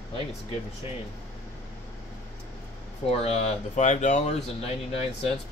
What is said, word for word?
I think it's a good machine. For uh, the five dollars and ninety-nine cents